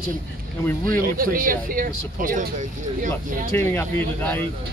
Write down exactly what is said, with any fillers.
And we really appreciate the support. Look, turning up here today,